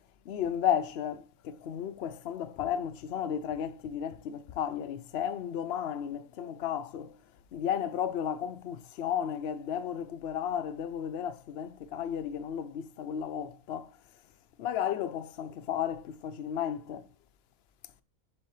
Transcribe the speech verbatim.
Io invece, che comunque stando a Palermo ci sono dei traghetti diretti per Cagliari, se un domani, mettiamo caso, mi viene proprio la compulsione che devo recuperare, devo vedere assolutamente Cagliari che non l'ho vista quella volta, magari lo posso anche fare più facilmente.